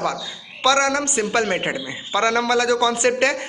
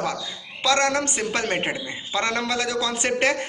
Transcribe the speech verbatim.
बात है per annum simple method में। पर एनम वाला जो कॉन्सेप्ट है